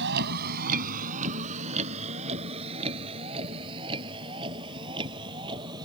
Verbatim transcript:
(no speech)